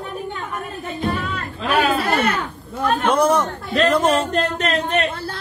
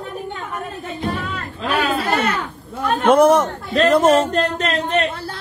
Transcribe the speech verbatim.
Bo, bo, bo. Tingnan mo. Hindi, hindi, hindi.